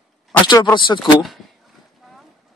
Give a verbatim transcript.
Až to ve prostředku?